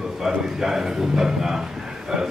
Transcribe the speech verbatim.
Faru Izrael utatna